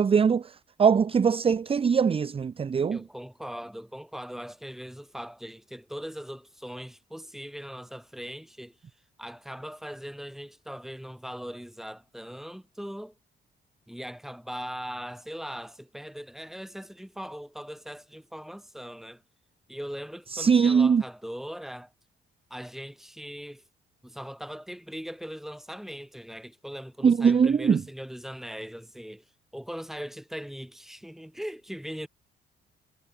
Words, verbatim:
vendo algo que você queria mesmo, Eu entendeu? concordo, eu concordo. Eu acho que às vezes o fato de a gente ter todas as opções possíveis na nossa frente acaba fazendo a gente talvez não valorizar tanto e acabar, sei lá, se perdendo. É, é o excesso de, info- o tal do excesso de informação, né? E eu lembro que quando tinha Sim, locadora, a gente só voltava a ter briga pelos lançamentos, né? Que tipo, eu lembro quando saiu o primeiro sim. Senhor dos Anéis, assim, ou quando saiu o Titanic, que vinha